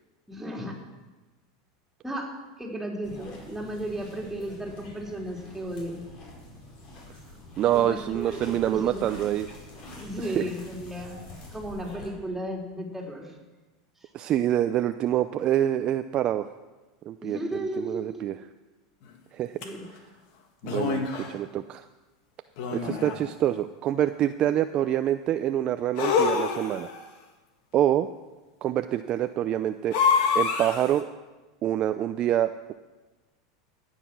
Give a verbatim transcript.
Ja, qué gracioso. La mayoría prefiere estar con personas que odian. No, es- nos terminamos matando ahí. Sí, sería como una película de, de terror. Sí, de- del último eh, eh, parado, en pie, el último de pie. Sí. Bueno, Blowing, escucha, me toca. blowing Este my está nose. chistoso. Convertirte aleatoriamente en una rana un día a la semana. O convertirte aleatoriamente en pájaro una, un día